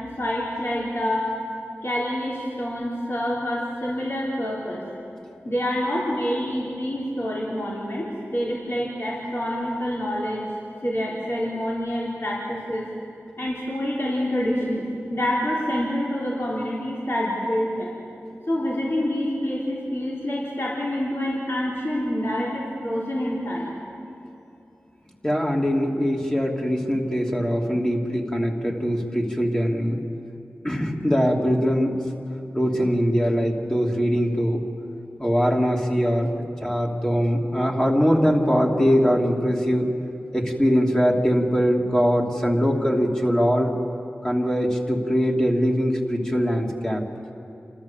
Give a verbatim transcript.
Sites like the Callanish stones serve a similar purpose. They are not merely prehistoric monuments, they reflect astronomical knowledge, cere- ceremonial practices, and storytelling traditions that were central to the communities that built them. So, visiting these places feels like stepping into an ancient narrative frozen in time. Yeah, and in Asia, traditional places are often deeply connected to spiritual journey. The pilgrims routes in India, like those leading to Varanasi or Chardham, uh, are more than path. They are impressive experience where temple, gods, and local ritual all converge to create a living spiritual landscape.